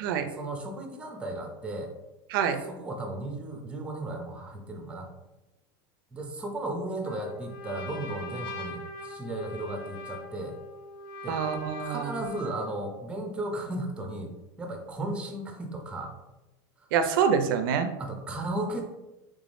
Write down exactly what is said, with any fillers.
で、はい。その職域団体があって、はい。そこも多分にじゅう、じゅうごねんぐらいもう入ってるのかな。で、そこの運営とかやっていったら、どんどん全国に知り合いが広がっていっちゃって、で、あ必ず、あの、勉強会の後に、やっぱり懇親会とか、いや、そうですよね。あとカラオケ